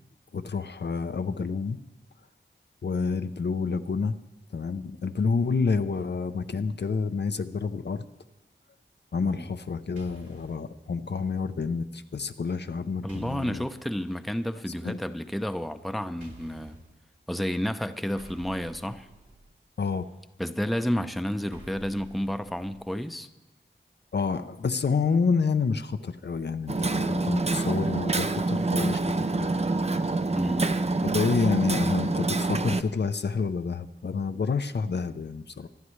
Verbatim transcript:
وتروح آه، ابو جالوم والبلو لاجونا. تمام. البلو هول هو مكان كده نيزك ضرب الارض، عمل حفرة كده عمقها مية وأربعين متر بس كلها شعاب الله، انا مرجانية. شفت المكان ده في فيديوهات قبل كده. هو عبارة عن آه، زي نفق كده في المايه، صح؟ اه. بس ده لازم عشان انزل وكده لازم اكون بعرف اعوم كويس. اه بس هو عموما يعني مش خطر قوي، يعني مش هتكون متصور وكده خطر. مم. طب ايه يعني انت بتفكر تطلع الساحل ولا دهب؟ انا برشح دهب يعني بصراحة.